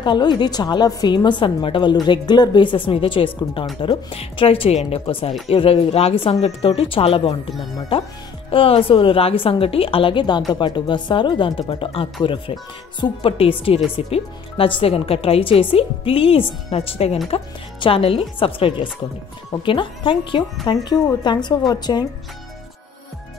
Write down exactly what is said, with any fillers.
కాలో ఇది చాలా ఫేమస్ అన్నమాట. వాళ్ళు రెగ్యులర్ బేసిస్ మీదే చేసుకుంటూ ఉంటారు. ట్రై చేయండి ఒక్కసారి. రాగి సంగటితోటి చాలా బాగుంటుంది అనమాట. సో రాగి సంగటి, అలాగే దాంతోపాటు బస్సారు, దాంతోపాటు ఆకుకూర ఫ్రై, సూపర్ టేస్టీ రెసిపీ. నచ్చితే కనుక ట్రై చేసి ప్లీజ్ నచ్చితే కనుక ఛానల్ని సబ్స్క్రైబ్ చేసుకోండి. ఓకేనా? Thank you thank you thanks for watching.